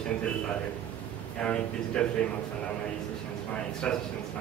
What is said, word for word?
తెలుపుతారు. Digital frameworks అన్న ఈ సెషన్స్లో extra sessions